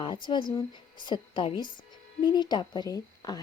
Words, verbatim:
पाच वाजून सत्तावीस मिनिटापर्यंत आहे.